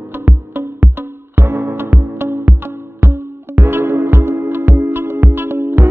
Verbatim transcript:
(no speech)